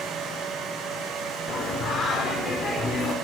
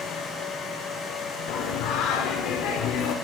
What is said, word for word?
(no speech)